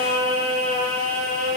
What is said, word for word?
(no speech)